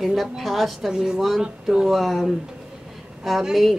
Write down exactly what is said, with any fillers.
In the past, uh, we want to um, uh, make